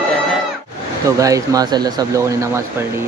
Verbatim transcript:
तो गाइस माशाल्लाह सब लोगों ने नमाज़ पढ़ ली।